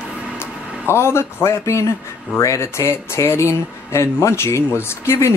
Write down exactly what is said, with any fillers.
All the clapping, rat-a-tat-tatting, and munching was giving